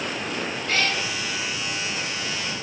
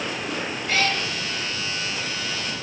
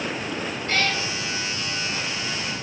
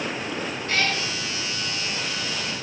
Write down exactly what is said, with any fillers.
(no speech)